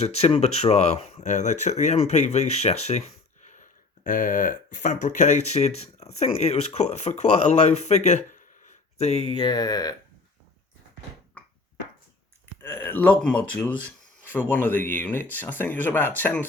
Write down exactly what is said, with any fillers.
The timber trial. Uh, they took the M P V chassis, uh, fabricated, I think it was quite, for quite a low figure, the uh, uh, log modules for one of the units. I think it was about ten